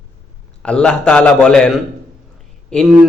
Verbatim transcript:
আল্লাহ তাআলা বলেন,